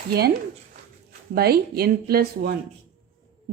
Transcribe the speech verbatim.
n by n plus one.